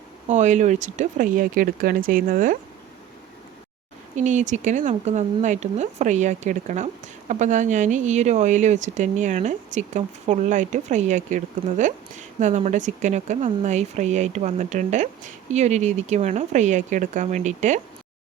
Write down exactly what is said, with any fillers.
Oil ഒഴിച്ചിട്ട് fry ആക്കി എടുക്കുകയാണ് ചെയ്യുന്നത്. ഇനി ഈ ചിക്കന് നമുക്ക് നന്നായിട്ടൊന്ന് ഫ്രൈ ആക്കി എടുക്കണം. അപ്പോൾ അതാ ഞാൻ ഈ ഒരു ഓയിൽ വെച്ചിട്ട് തന്നെയാണ് ചിക്കൻ ഫുള്ളായിട്ട് ഫ്രൈ ആക്കി എടുക്കുന്നത്. ഇതാ നമ്മുടെ ചിക്കനൊക്കെ നന്നായി ഫ്രൈ ആയിട്ട് വന്നിട്ടുണ്ട്. ഈ ഒരു രീതിക്ക് വേണം ഫ്രൈ ആക്കി എടുക്കാൻ വേണ്ടിയിട്ട്.